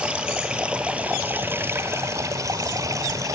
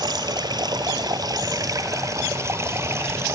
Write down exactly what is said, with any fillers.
(no speech)